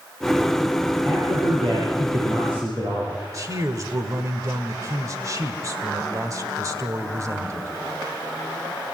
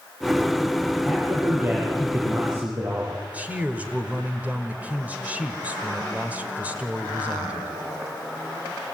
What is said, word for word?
After the death, he could not sleep at all. Tears were running down the king's cheeks when at last the story was ended.